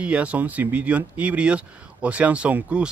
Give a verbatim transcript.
son sin vidrios híbridos, o sea, son cruces.